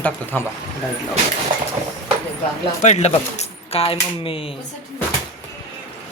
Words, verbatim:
टाकतो थांबा. पडलं बघ काय मम्मी.